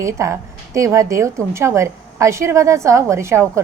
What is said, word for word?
येता तेव्हा देव तुमच्यावर आशीर्वादाचा वर्षाव करतो.